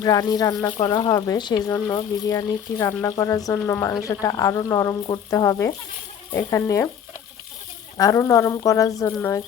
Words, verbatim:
বিরিয়ানি রান্না করা হবে, সেজন্য বিরিয়ানিটি রান্না করার জন্য মাংসটা আরও নরম করতে হবে। এখানে আরও নরম করার জন্য